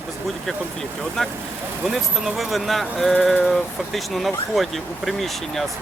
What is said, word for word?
без будь-яких конфліктів. Однак вони встановили на, фактично на вході у приміщення